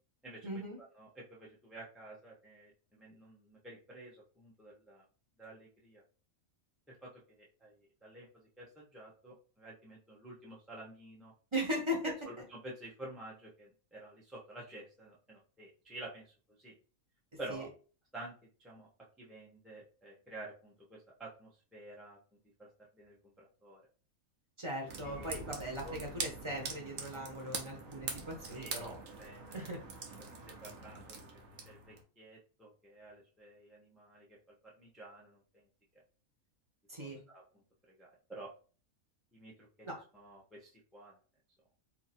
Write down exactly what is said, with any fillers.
E invece poi ti Mh-mh. vanno e poi invece tu vai a casa e e me non magari preso appunto dalla dall'allegria del fatto che hai dall'enfasi che hai assaggiato, magari ti mettono l'ultimo salamino, o l'ultimo pezzo di formaggio che era lì sotto la cesta e no e ceh io la penso così. Però Sì. sta anche diciamo a chi vende, ehm, creare appunto questa atmosfera, appunto di far star bene il compratore. Certo, poi vabbè la fregatura è sempre dietro l'angolo in alcune situazioni, Sì, però sempre. Poi se stai parlando c'è c'è il vecchietto che ha le sue gli animali, che fa il parmigiano, non pensi che ti Sì. possa appunto fregare. Però i miei trucchetti No. sono questi qua, nel senso